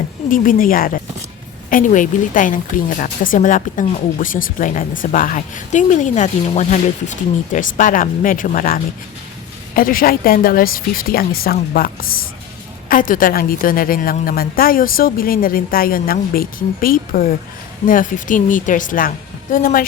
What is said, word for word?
Hindi binayaran. Anyway, bili tayo ng cling wrap kasi malapit nang maubos yung supply natin sa bahay. Ito yung bilhin natin yung one hundred fifty meters para medyo marami. Ito siya ay ten dollars and fifty cents ang isang box. At total ang dito na rin lang naman tayo, so bilhin na rin tayo ng baking paper na fifteen meters lang. Ito naman